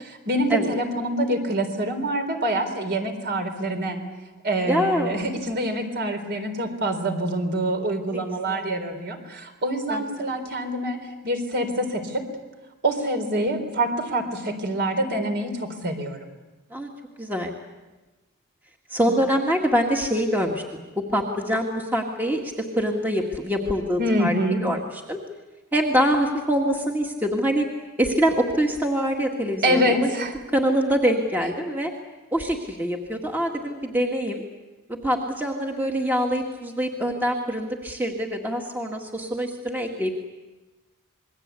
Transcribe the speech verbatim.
Benim de Evet. telefonumda bir klasörüm var ve bayağı şey, yemek tariflerine, eee, Ya! içinde yemek tariflerinin çok fazla bulunduğu Ne uygulamalar güzel. yer arıyor. O Hı yüzden hı. mesela kendime bir sebze seçip o sebzeyi farklı farklı şekillerde denemeyi çok seviyorum. A, çok güzel. Son dönemlerde ben de şeyi görmüştüm. Bu patlıcan musakkayı, işte, fırında yapı yapıldığı Hı tarifi hı. görmüştüm. Hem daha hafif olmasını istiyordum. Hani, eskiden Oktay Usta vardı ya televizyonda, onun Evet. YouTube kanalında denk geldim ve o şekilde yapıyordu. "A!" dedim, "Bir deneyeyim." Ve patlıcanları böyle yağlayıp tuzlayıp önden fırında pişirdi ve daha sonra sosunu üstüne ekleyip